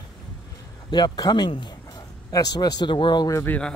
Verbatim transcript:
the upcoming S O S to the World will be in a